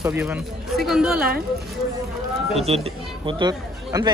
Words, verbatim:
Sabihan. Second dollar. Putod. Putod.